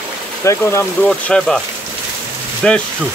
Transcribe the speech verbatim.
Tego nam było trzeba. Deszczu.